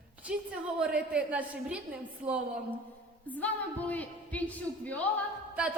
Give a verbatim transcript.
Вчіться говорити нашим рідним словом. З вами були Пінчук Віола та